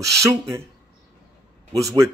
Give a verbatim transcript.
shooting was with